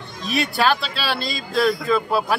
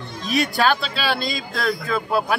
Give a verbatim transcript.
ఈ చేతకాని